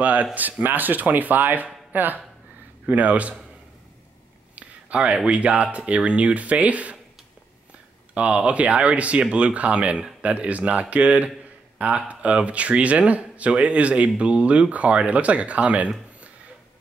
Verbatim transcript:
But Masters twenty-five, eh, who knows. All right, we got a Renewed Faith. Oh, okay, I already see a blue common. That is not good. Act of Treason. So it is a blue card. It looks like a common.